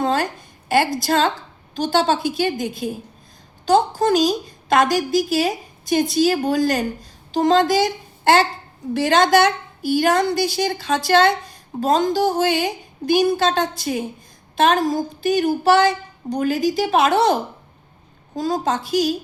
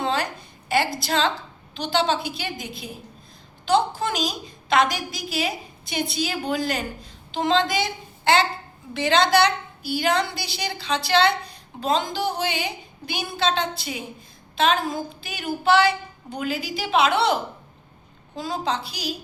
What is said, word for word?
হয় এক ঝাঁক তোতা পাখিকে দেখে। তখনই তাদের দিকে চেঁচিয়ে বললেন, তোমাদের এক বেরাদার ইরান দেশের খাঁচায় বন্ধ হয়ে দিন কাটাচ্ছে, তার মুক্তির উপায় বলে দিতে পারো? কোনো পাখি